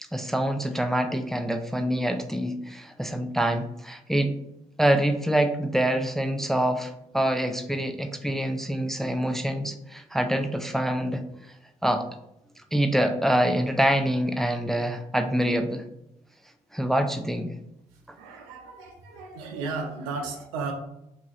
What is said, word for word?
uh, sounds dramatic and uh, funny at the uh, same time. It uh, reflects their sense of uh, experi- experiencing emotions. Adult found uh, it uh, uh, entertaining and uh, admirable. What do you think? Yeah, that's uh,